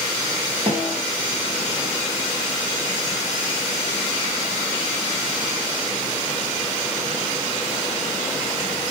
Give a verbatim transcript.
(no speech)